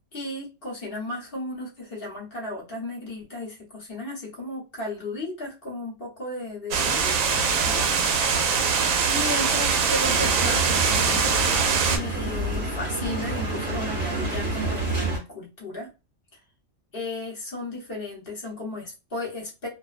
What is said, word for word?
Y cocinan más con unos que se llaman caraotas negritas y se cocinan así como calduditas con un poco de, de, mientras me fascina, incluso con añadir como la cultura, eh, son diferentes, son como espe